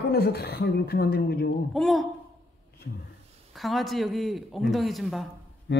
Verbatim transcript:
꺼내서 다 이렇게 만드는 거죠. 어머! 저. 강아지 여기 엉덩이 네. 좀 봐. 네.